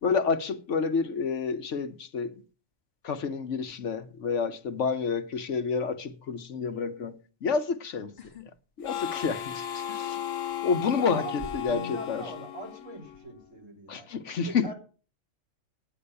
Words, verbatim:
Böyle açıp böyle bir e, şey işte kafenin girişine veya işte banyoya, köşeye bir yere açıp kurusun diye bırakıyor. Yazık Şemsiye ya. Yazık yani. O bunu mu hak etti gerçekten? Açmayın şu Şemsiyeleri ya.